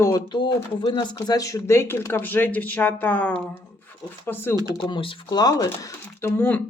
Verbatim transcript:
то повинна сказати, що декілька вже дівчата в посилку комусь вклали, тому